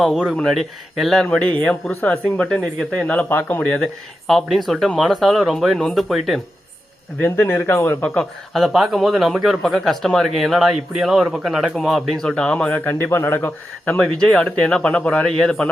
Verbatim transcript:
ஊருக்கு முன்னாடி எல்லாரும் முன்னாடி என் புருஷன் அசிங்கப்பட்டு இருக்கிறத என்னால் பார்க்க முடியாது அப்படின்னு சொல்லிட்டு மனசால ரொம்பவே நொந்து போயிட்டு வெந்துன்னு இருக்காங்க ஒரு பக்கம். அதை பார்க்கும் போது நமக்கே ஒரு பக்கம் கஷ்டமா இருக்கு, என்னடா இப்படியெல்லாம் ஒரு பக்கம் நடக்குமா அப்படின்னு சொல்லிட்டு. ஆமாங்க, கண்டிப்பா நடக்கும். நம்ம விஜய் அடுத்து என்ன பண்ண போறாரு, ஏது பண்ண